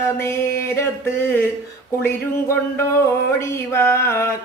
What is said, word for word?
നേരത്ത് കുളിരും കൊണ്ടോടിവാ